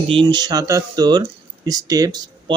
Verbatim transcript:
দিন সাতাত্তর স্টেপস